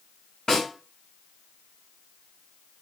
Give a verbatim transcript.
(no speech)